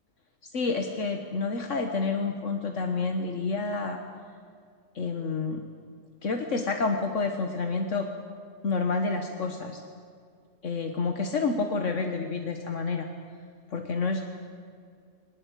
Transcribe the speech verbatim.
Sí, es que no deja de tener un punto también, diría, em, creo que te saca un poco de funcionamiento normal de las cosas. Eh, como que ser un poco rebelde vivir de esta manera, porque no es